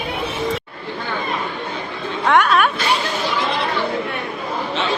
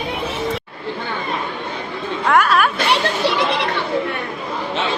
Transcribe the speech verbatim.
আ আ